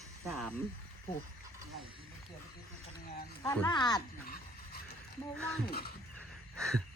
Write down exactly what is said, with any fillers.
สามผูกขนาดไม่ว่าง